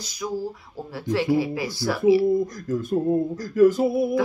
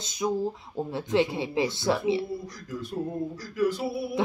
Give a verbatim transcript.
书，我们的罪可以被赦免。有说有说有说。